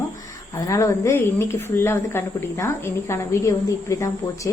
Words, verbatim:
அதனால வந்து இன்னைக்கு ஃபுல்லா வந்து கண்ணுக்குட்டி தான். இன்னைக்கான வீடியோ வந்து இப்படி தான் போச்சு.